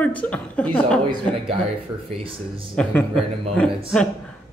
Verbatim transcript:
He's always been a guy for faces in random moments.